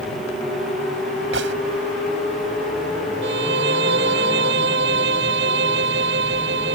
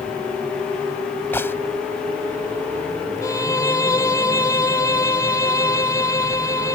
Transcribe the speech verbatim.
(no speech)